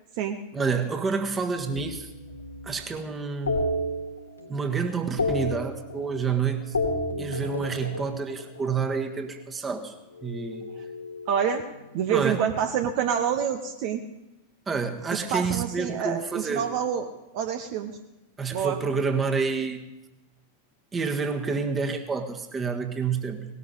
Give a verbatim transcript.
sim. Olha, agora que falas nisso, acho que é um, uma grande oportunidade hoje à noite ir ver um Harry Potter e recordar aí tempos passados. E... Olha, de vez em quando passa no canal Hollywood, sim. Olha, acho que é isso assim, mesmo que eu vou fazer. Ou, ou dez filmes. Acho Boa. que vou programar aí ir ver um bocadinho de Harry Potter, se calhar daqui a uns tempos.